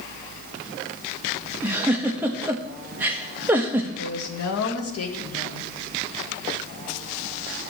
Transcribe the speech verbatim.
There's no mistaking him.